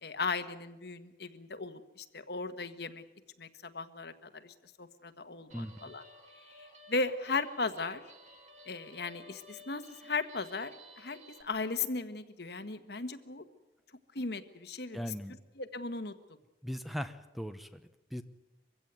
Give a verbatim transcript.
Eee, ailenin, büyüğün evinde olup, işte, orada yemek, içmek, sabahlara kadar, işte, sofrada Hı olmak hı. falan ve her pazar, eee, yani, istisnasız her pazar herkes ailesinin evine gidiyor. Yani, bence bu çok kıymetli bir şey ve biz Yani Türkiye'de bunu unuttuk. Biz Heh, doğru söyledin. Biz